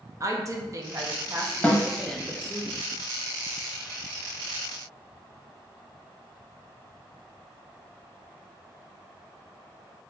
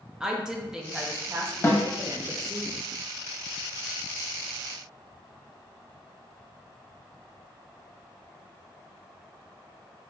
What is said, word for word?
I didn't think I was past the open end of Zoom.